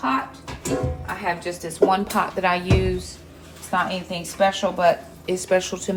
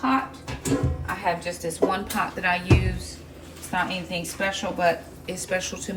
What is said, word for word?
pot. I have just this one pot that I use. It's not anything special, but it's special to me.